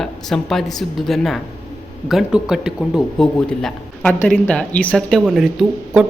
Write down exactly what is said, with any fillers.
ಸಂಪಾದಿಸಿದ್ದುದನ್ನು ಗಂಟು ಕಟ್ಟಿಕೊಂಡು ಹೋಗುವುದಿಲ್ಲ. ಆದ್ದರಿಂದ ಈ ಸತ್ಯವನ್ನು ಅರಿತು ಕೊಟ್ಟು